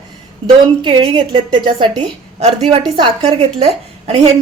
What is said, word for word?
दोन केळी घेतलेत त्याच्यासाठी, अर्धी वाटी साखर घेतले आणि हे